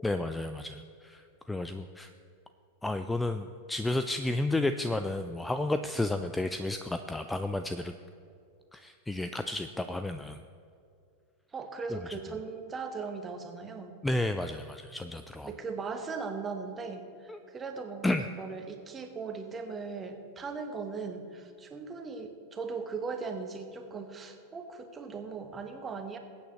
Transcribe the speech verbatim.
네, 맞아요, 맞아요. 그래가지고 아, 이거는 집에서 치긴 힘들겠지만은 뭐 학원 같은 데서 하면 되게 재밌을 것 같다. 방음만 제대로 이게 갖춰져 있다고 하면은. 어, 그래서 그 그래가지고 전자 드럼이 나오잖아요. 네, 맞아요, 맞아요. 전자드럼. 근데 그 맛은 안 나는데, 그래도 뭔가 그거를 익히고 리듬을 타는 거는 충분히, 저도 그거에 대한 인식이 조금, 어, 그 좀 너무 아닌 거 아니야?